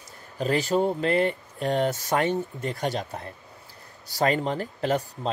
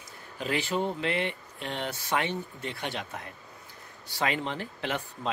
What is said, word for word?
Ratio में sign देखा जाता है। साइन माने प्लस